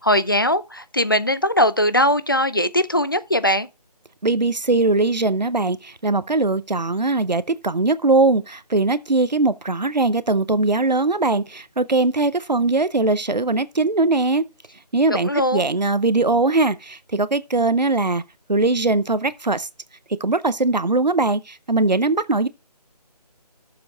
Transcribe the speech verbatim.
Hồi giáo thì mình nên bắt đầu từ đâu cho dễ tiếp thu nhất vậy bạn? bê bê xê Religion á bạn là một cái lựa chọn á, là dễ tiếp cận nhất luôn, vì nó chia cái mục rõ ràng cho từng tôn giáo lớn á bạn, rồi kèm theo cái phần giới thiệu lịch sử và nét chính nữa nè. Nếu mà bạn Chuẩn thích luôn. dạng ờ, video á ha, thì có cái kênh á là Religion for Breakfast thì cũng rất là sinh động luôn á bạn, và mình dễ nắm bắt nội